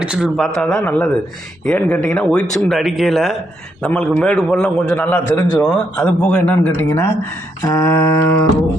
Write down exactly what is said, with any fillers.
அடிச்சுட்டு பார்த்தா தான் நல்லது. ஏன்னு கேட்டிங்கன்னா ஒயிட் சிமெண்ட் அடிக்கையில் நம்மளுக்கு மேடு பள்ளம் கொஞ்சம் நல்லா தெரிஞ்சிடும். அது போக என்னன்னு கேட்டிங்கன்னா